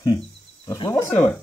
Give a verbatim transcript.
Hm, das war was, oder?